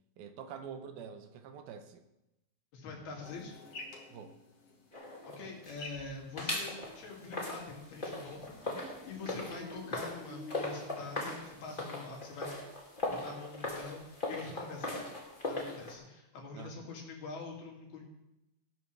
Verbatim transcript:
é, tocar no ombro delas. O que é que acontece? Você vai tentar fazer isso? Vou. Ok, é, você chega o Grimar em frente à mão e você vai tocar numa menina que está dentro do passo do lado. Você vai botar a mão no chão e o que acontece? A movimentação continua igual, o truque